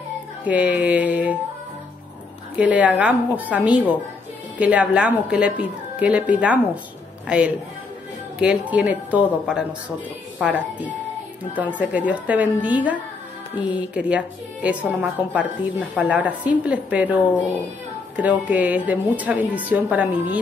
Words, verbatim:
que, que le hagamos amigos, que le hablamos, que le, que le pidamos a Él, que Él tiene todo para nosotros, para ti. Entonces, que Dios te bendiga, y quería eso nomás compartir unas palabras simples, pero creo que es de mucha bendición para mi vida.